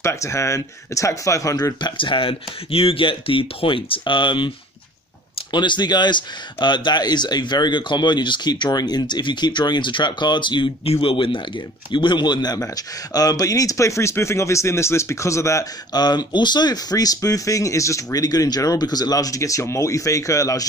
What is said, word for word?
back to hand, attack five hundred, back to hand. You get the point. Um, honestly, guys, uh, that is a very good combo, and you just keep drawing in. If you keep drawing into trap cards, you you will win that game. You will win that match. Um, but you need to play free spoofing, obviously, in this list because of that. Um, also, free spoofing is just really good in general because it allows you to get to your multi-faker, allows you